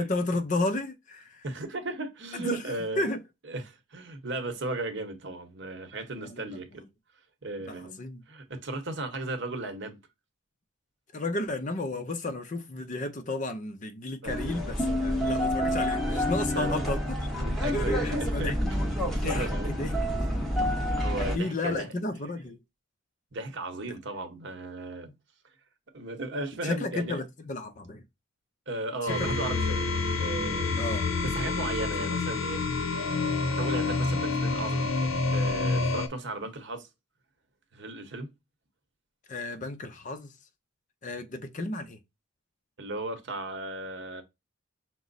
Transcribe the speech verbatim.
انت بتردها لي؟ آه، لا بس هو جامد طبعا، آه، حاجات النوستالجيا كده. ده آه، عظيم. اتفرجت اصلا على حاجه زي الرجل العناب. الراجل العناب، هو بص انا بشوف فيديوهاته طبعا بيجيلي كاريل، بس لا ما اتفرجتش عليه، مش ناقصها بطل. حاجه زي كده اسمها ضحك. ضحك ضحك. هو اكيد، ضحك لا لا كده هتفرج عليه. ضحك عظيم طبعا. آه، ما تبقاش فاهم شكلك انت يعني. بتحب العربية. اه آه، شكلك. بحب عربي شويه. اه اه. بس حاجات معينه يعني مثلا ايه، الرجل العناب مثلا بالنسبه لي من اعظم الحاجات. آه، اتفرجت مثلا على بنك الحظ، الفيلم الفيلم آه، بنك الحظ. آه، ده بيتكلم عن ايه؟ اللي هو بتاع